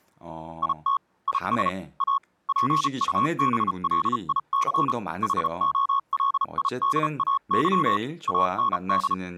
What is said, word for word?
어, 밤에 주무시기 전에 듣는 분들이 조금 더 많으세요. 어쨌든 매일매일 저와 만나시는